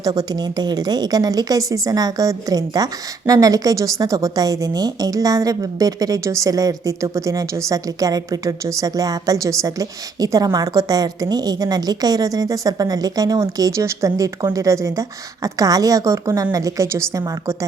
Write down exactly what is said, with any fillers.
ತಗೋತೀನಿ ಅಂತ ಹೇಳಿದೆ. ಈಗ ನೆಲ್ಲಿಕಾಯಿ ಸೀಸನ್ ಆಗೋದ್ರಿಂದ ನಾನು ನೆಲ್ಲಿಕಾಯಿ ಜ್ಯೂಸನ್ನ ತೊಗೋತಾ ಇದ್ದೀನಿ. ಇಲ್ಲಾಂದರೆ ಬೇರೆ ಬೇರೆ ಜ್ಯೂಸ್ ಎಲ್ಲ ಇರ್ತಿತ್ತು, ಪುದೀನ ಜ್ಯೂಸ್ ಆಗಲಿ, ಕ್ಯಾರೆಟ್ ಬೀಟ್ರೂಟ್ ಜ್ಯೂಸ್ ಆಗಲಿ, ಆ್ಯಪಲ್ ಜ್ಯೂಸ್ ಆಗಲಿ, ಈ ಥರ ಮಾಡ್ಕೋತಾ ಇರ್ತೀನಿ. ಈಗ ನೆಲ್ಲಿಕಾಯಿ ಇರೋದ್ರಿಂದ ಸ್ವಲ್ಪ ನೆಲ್ಲಿಕಾಯಿನೇ ಒಂದು ಕೆ ಜಿ ಅಷ್ಟು ತಂದು ಇಟ್ಕೊಂಡಿರೋದ್ರಿಂದ ಅದು ಖಾಲಿ ಆಗೋವರೆಗೂ ನಾನು ನೆಲ್ಲಿಕಾಯಿ ಜ್ಯೂಸನ್ನೇ ಮಾಡ್ಕೋತಾ